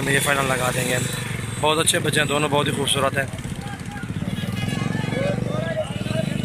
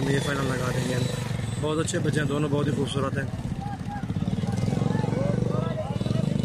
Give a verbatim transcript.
ये फाइनल लगा देंगे। बहुत अच्छे बच्चे हैं दोनों, बहुत ही खूबसूरत हैं।